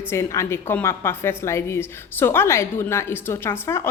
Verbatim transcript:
and they come out perfect like this. So all I do now is to transfer